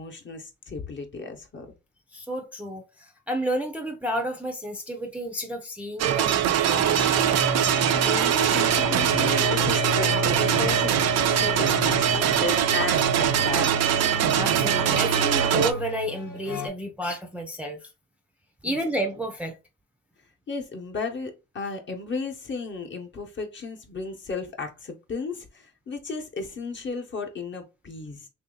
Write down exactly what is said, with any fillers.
emotional stability as well. So true. I'm learning to be proud of my sensitivity instead of seeing it as a weakness. Sensitivity reduces stress because it signals good and bad. Absolutely. I feel more when I embrace every part of myself, even the imperfect. Yes, but uh, embracing imperfections brings self acceptance, which is essential for inner peace.